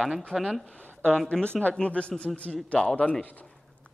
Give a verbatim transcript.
lernen können. Wir müssen halt nur wissen, sind sie da oder nicht.